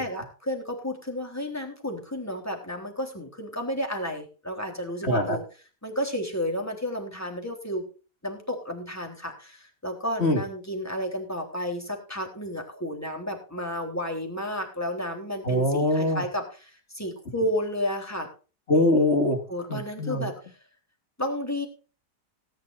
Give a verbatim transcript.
แล้วเพื่อนก็พูดขึ้นว่าเฮ้ยน้ำขุ่นขึ้นเนาะแบบน้ำมันก็สูงขึ้นก็ไม่ได้อะไรเราก็อาจจะรู้สึกว่าเอออามันก็เฉยๆเนาะมาเที่ยวลำธารมาเที่ยวฟีลน้ำตกลำธารค่ะแล้วก็ๆอืมนั่งกินอะไรกันต่อไปสักพักหนึ่งอะโอ้โฮน้ำแบบมาไวมากแล้วน้ำมันอ๋เป็นสีคล้ายอๆกับสีโคลนเลยอะค่ะโอ้โอ้โฮตอนนั้นคือแบบต้องรีบ